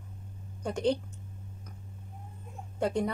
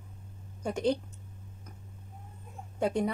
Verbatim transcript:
thirty-eight, thirty-nine,